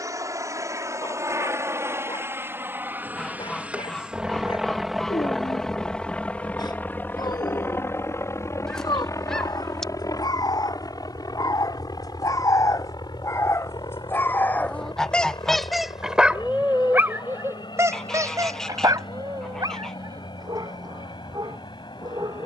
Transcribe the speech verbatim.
(no speech)